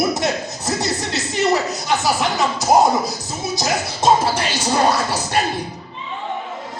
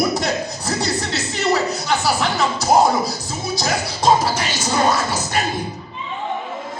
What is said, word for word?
as a understanding.